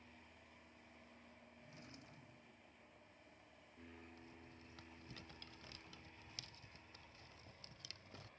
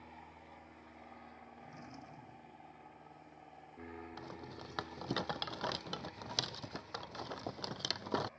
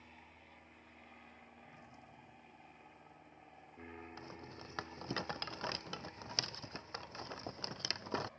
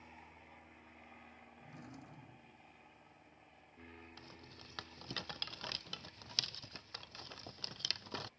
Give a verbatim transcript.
(no speech)